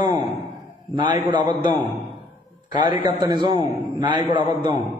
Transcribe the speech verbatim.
నాయకుడు అబద్ధం, కార్యకర్త నిజం, నాయకుడు అబద్ధం.